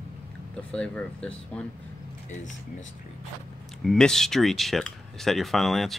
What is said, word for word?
The flavor of this one is mystery chip. Mystery chip. Is that your final answer?